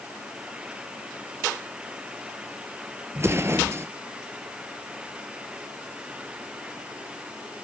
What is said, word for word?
(no speech)